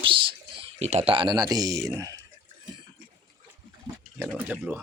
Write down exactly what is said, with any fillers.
Itataan na natin. Ganun, jablo.